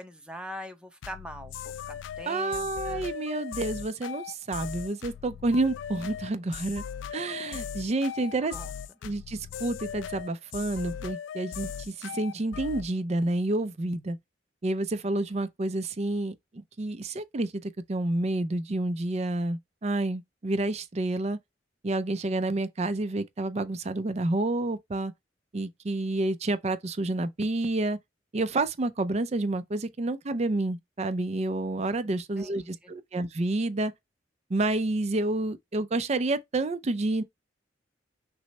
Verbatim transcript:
organizar, eu vou ficar mal, vou ficar tensa. Ai, meu Deus, você não sabe, você tocou em um ponto agora. Gente, é interessante, Conta. a gente escuta e tá desabafando, porque a gente se sente entendida, né, e ouvida. E aí você falou de uma coisa, assim, que você acredita que eu tenho um medo de um dia, ai, virar estrela e alguém chegar na minha casa e ver que estava bagunçado o guarda-roupa, e que tinha prato sujo na pia, e eu faço uma cobrança de uma coisa que não cabe a mim, sabe. Eu oro a Deus todos os dias Entendi. pela minha vida, mas eu eu gostaria tanto de